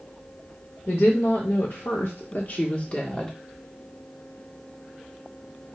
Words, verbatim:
They did not know at first that she was dead.